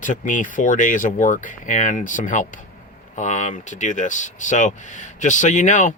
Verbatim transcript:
took me four days of work and some help um, to do this. So just so you know,